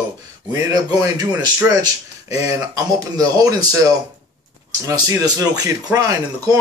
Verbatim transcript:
So we ended up going and doing a stretch, and I'm up in the holding cell, and I see this little kid crying in the corner.